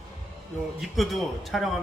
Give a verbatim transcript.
요 입구도 촬영하면